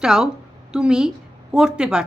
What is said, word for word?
কাজটাও তুমি করতে পারছো।